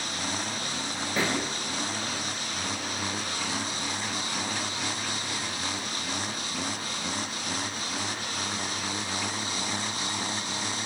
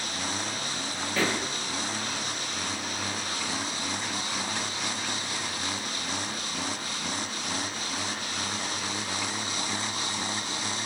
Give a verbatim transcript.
(no speech)